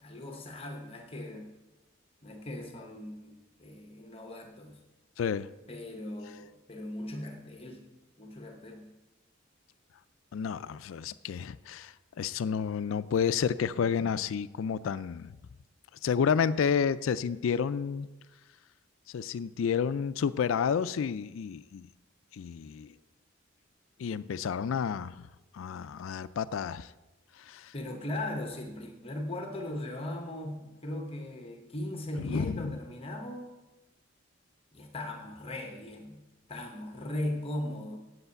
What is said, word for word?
algo saben, no es que, no es que son eh, novatos, Sí. pero, pero mucho cartel, mucho cartel. No, es que esto no, no puede ser que jueguen así como tan... Seguramente se sintieron, se sintieron superados y, y, y- y empezaron a, a- a dar patadas. Pero claro, si el primer cuarto lo llevamos, creo que quince diez lo terminamos y estábamos re bien, estábamos re cómodos.